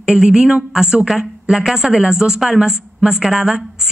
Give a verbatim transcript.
El Divino, Azúcar, La Casa de las Dos Palmas, Mascarada,